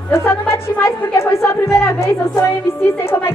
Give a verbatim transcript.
Eu só não bati mais porque foi só a primeira vez. Eu sou M C, sei como é que